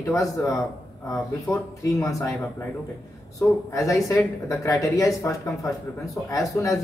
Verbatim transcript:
It was uh, uh, before three months I have applied. Okay. So as I said, the criteria is first come first preference. So as soon as